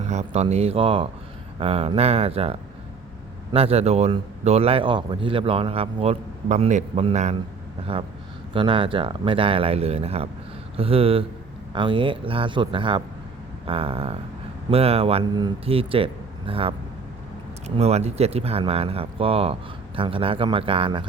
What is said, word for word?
นะครับตอนนี้ก็น่าจะน่าจะโดนโดนไล่ออกเป็นที่เรียบร้อยนะครับงดบำเหน็จบำนาญนะครับก็น่าจะไม่ได้อะไรเลยนะครับก็คือเอางี้ล่าสุดนะครับเมื่อวันที่เจ็ดนะครับเมื่อวันที่เจ็ดที่ผ่านมานะครับก็ทางคณะกรรมการนะครับ